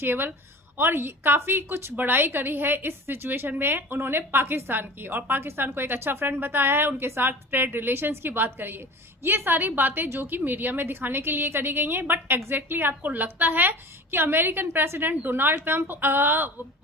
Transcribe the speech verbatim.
केवल और काफ़ी कुछ बड़ाई करी है इस सिचुएशन में उन्होंने पाकिस्तान की, और पाकिस्तान को एक अच्छा फ्रेंड बताया है, उनके साथ ट्रेड रिलेशंस की बात करी है। ये सारी बातें जो कि मीडिया में दिखाने के लिए करी गई हैं, बट एग्जैक्टली आपको लगता है कि अमेरिकन प्रेसिडेंट डोनाल्ड ट्रंप